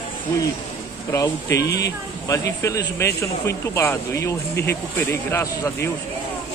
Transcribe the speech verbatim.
fui para a U T I, mas infelizmente eu não fui entubado. E eu me recuperei, graças a Deus.